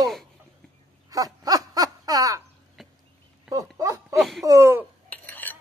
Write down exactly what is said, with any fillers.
Ha ha ha ha! Ho ho ho ho!